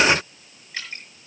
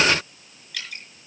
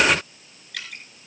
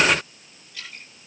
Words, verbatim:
(no speech)